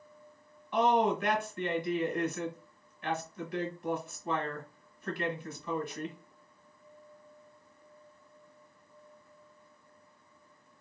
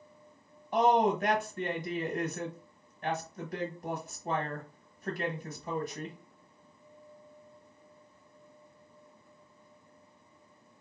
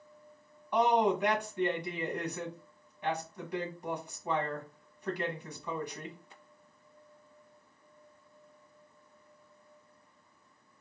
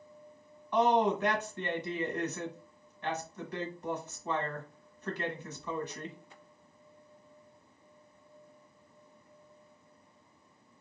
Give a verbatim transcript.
Oh, that's the idea, is it? Asked the big bluff squire, forgetting his poetry.